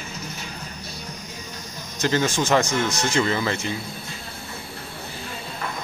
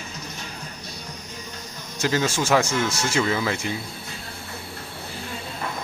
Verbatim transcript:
这边的素菜是十九元美金。